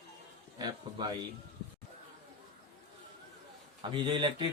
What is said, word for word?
F by अभी जो electric